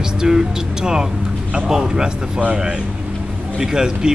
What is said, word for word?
To, to talk about Rastafari because people